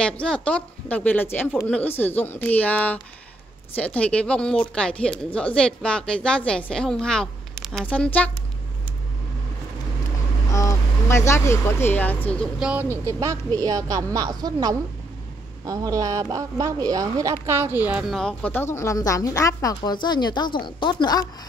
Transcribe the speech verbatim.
Đẹp rất là tốt, đặc biệt là chị em phụ nữ sử dụng thì uh, sẽ thấy cái vòng một cải thiện rõ rệt và cái da rẻ sẽ hồng hào, uh, săn chắc. uh, Ngoài ra thì có thể uh, sử dụng cho những cái bác bị uh, cảm mạo sốt nóng, uh, hoặc là bác, bác bị uh, huyết áp cao thì uh, nó có tác dụng làm giảm huyết áp và có rất là nhiều tác dụng tốt nữa.